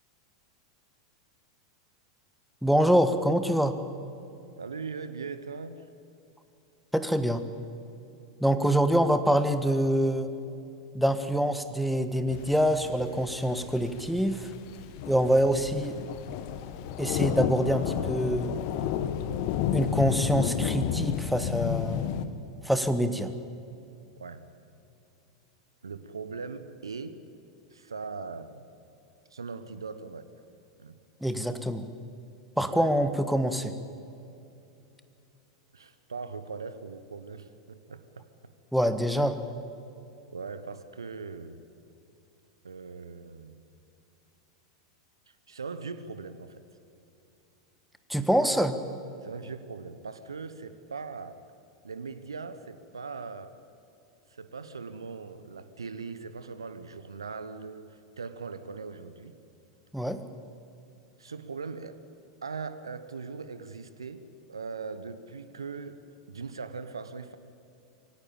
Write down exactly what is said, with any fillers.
Bonjour, comment tu vas? Salut, je vais bien et toi? Très très bien. Donc aujourd'hui, on va parler de d'influence des, des médias sur la conscience collective et on va aussi essayer d'aborder un petit peu une conscience critique face à face aux médias. Ouais. Le problème et sa, son antidote, on va dire. Hmm. Exactement. Par quoi on peut commencer? Pas reconnaître le problème. Ouais, déjà, Ouais, parce que euh, c'est un vieux problème en fait. tu penses? C'est un vieux problème parce que c'est pas les médias, c'est pas c'est pas seulement la télé, c'est pas seulement le journal tel qu'on les connaît aujourd'hui. Ouais, Ce problème est- a, a toujours existé euh, depuis que, d'une certaine façon,